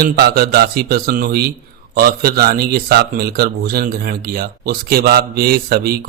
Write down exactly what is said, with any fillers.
भोजन पाकर दासी प्रसन्न हुई और फिर रानी के साथ मिलकर भोजन ग्रहण किया। उसके बाद वे सभी